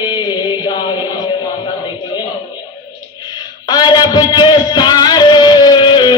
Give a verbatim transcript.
अरब के सारे